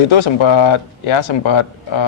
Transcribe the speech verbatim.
Itu sempat ya sempat uh,